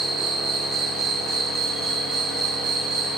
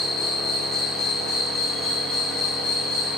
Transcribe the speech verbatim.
(no speech)